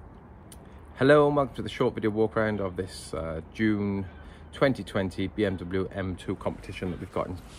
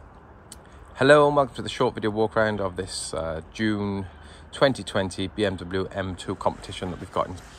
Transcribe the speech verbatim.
Hello and welcome to the short video walk around of this uh, June twenty twenty B M W M two competition that we've got in